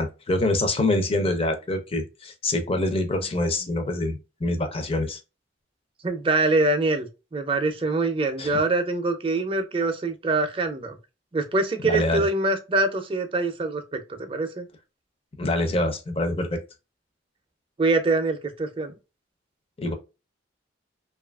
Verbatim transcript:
Creo que me estás convenciendo ya, creo que sé cuál es mi próximo destino, pues, en mis vacaciones. Dale, Daniel, me parece muy bien. Yo ahora tengo que irme porque voy a seguir trabajando. Después, si Dale, quieres, te doy dale. más datos y detalles al respecto, ¿te parece? Dale, Sebas, me parece perfecto. Cuídate, Daniel, que estés bien. Igual.